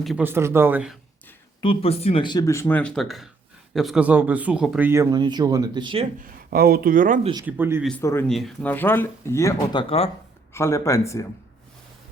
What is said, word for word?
які постраждали. Тут по стінах ще більш-менш так, я б сказав би, сухо, приємно, нічого не тече. А от у вірандочці по лівій стороні, на жаль, є отака халепенція.